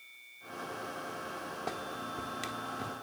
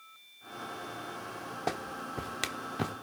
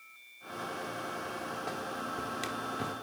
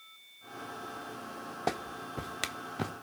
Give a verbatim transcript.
(no speech)